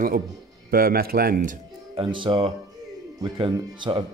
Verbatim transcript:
a little bare metal end, and so we can sort of